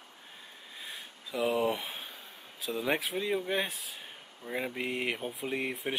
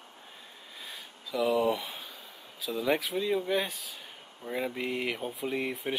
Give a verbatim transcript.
So, so the next video, guys, we're gonna be hopefully finishing